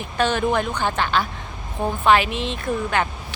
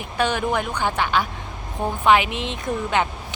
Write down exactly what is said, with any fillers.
สติ๊กเตอร์ด้วยลูกค้าจ๋าโคมไฟนี่คือแบบ